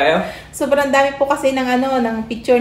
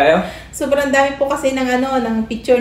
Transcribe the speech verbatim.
Sobrang dami po kasi ng ano, ng picture